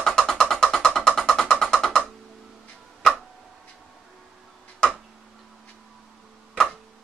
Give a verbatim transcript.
(no speech)